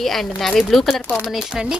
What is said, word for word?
And navy blue colour combination అండి.